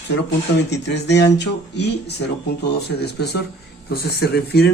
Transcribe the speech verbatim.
cero punto veintitrés de ancho y cero punto doce de espesor. Entonces se refieren